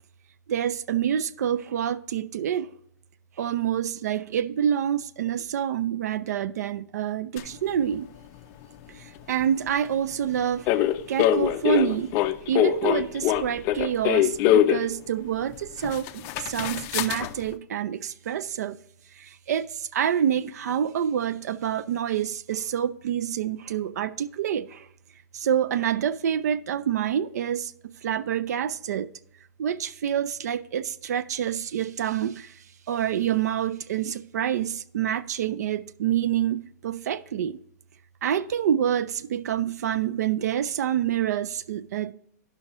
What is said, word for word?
There's a musical quality to it, almost like it belongs in a song rather than a dictionary. And I also love Everest, cacophony. Even though it describes chaos loaded. because the word itself sounds dramatic and expressive. It's ironic how a word about noise is so pleasing to articulate. So, another favorite of mine is flabbergasted, which feels like it stretches your tongue or your mouth in surprise, matching it meaning perfectly. I think words become fun when their sound mirrors uh,